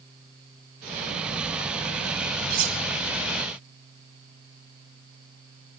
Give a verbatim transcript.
(no speech)